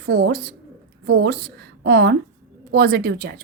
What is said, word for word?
force force on positive charge.